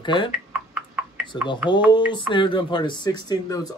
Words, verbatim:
Okay? So the whole snare drum part is sixteen notes